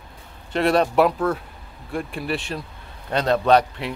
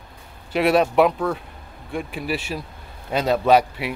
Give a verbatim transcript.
Check out that bumper, good condition, and that black paint.